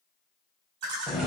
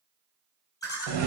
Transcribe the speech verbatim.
(no speech)